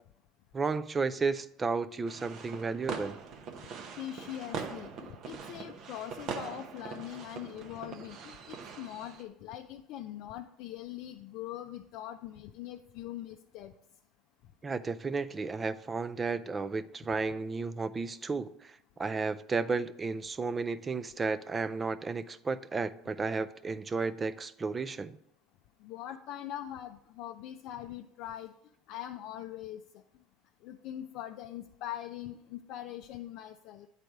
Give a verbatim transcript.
wrong choices taught you something valuable. Preciously. It's a process of learning and evolving. It's not it. Like you cannot really grow without making a few missteps. Yeah, definitely. I have found that uh, with trying new hobbies too. I have dabbled in so many things that I am not an expert at, but I have enjoyed the exploration. What kind of hob- hobbies have you tried? I am always looking for the inspiring inspiration myself.